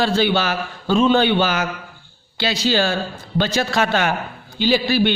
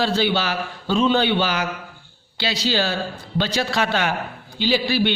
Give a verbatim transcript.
कर्ज विभाग, ऋण विभाग, कॅशियर, बचत खाता, इलेक्ट्रिक बिल